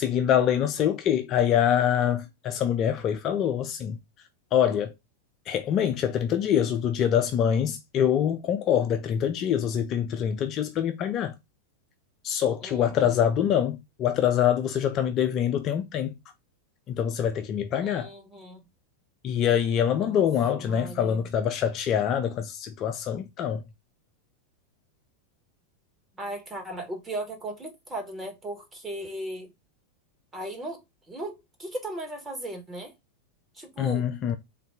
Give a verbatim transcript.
seguindo a lei não sei o quê. Aí a, essa mulher foi e falou assim: olha, realmente é trinta dias. O do Dia das Mães, eu concordo, é trinta dias. Você tem trinta dias para me pagar. Só que o atrasado não. O atrasado você já tá me devendo tem um tempo. Então você vai ter que me pagar. Uhum. E aí ela mandou um áudio, né, falando que tava chateada com essa situação e tal. Ai, cara, o pior que é complicado, né? Porque aí não, não, o que que tua mãe vai fazer, né? Tipo, Uhum.